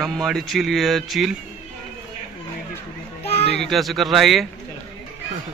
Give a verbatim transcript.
हमारी चील ये चील देखिए कैसे कर रहा है ये।